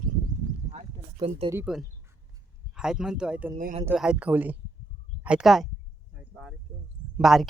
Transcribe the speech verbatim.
पण तरी पण आहेत म्हणतो आहेत, मी म्हणतो आहेत खवले आहेत काय बारके